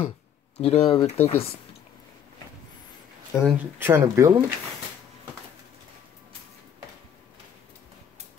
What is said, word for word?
You don't ever think it's... And then you're trying to build them?